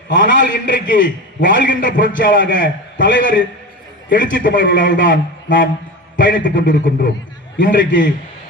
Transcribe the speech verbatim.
ஆனால் இன்றைக்கு வாழ்கின்ற புரட்சியாளராக தலைவர் எழுச்சி தமிழர்களால் தான் நாம் பயணித்துக் கொண்டிருக்கின்றோம். இன்றைக்கு